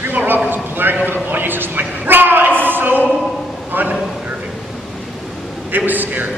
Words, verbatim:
Primo Rock comes blaring over the audio, just like, raw, it's so unnerving. It was scary.